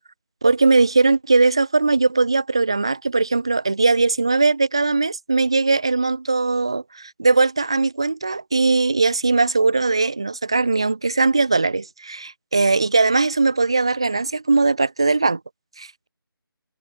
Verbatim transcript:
porque me dijeron que de esa forma yo podía programar que, por ejemplo, el día diecinueve de cada mes me llegue el monto de vuelta a mi cuenta y, y así me aseguro de no sacar ni aunque sean diez dólares. Eh, y que además eso me podía dar ganancias como de parte del banco.